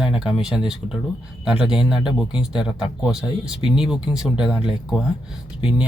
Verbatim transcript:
ఆయన కమిషన్ తీసుకుంటాడు. దాంట్లో ఏంటంటే బుకింగ్స్ దగ్గర తక్కువ వస్తాయి. స్పిన్నీ బుకింగ్స్ ఉంటాయి దాంట్లో ఎక్కువ. స్పిన్నీ